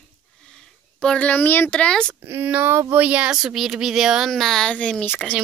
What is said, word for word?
Por lo mientras, no voy a subir video nada de mis casas.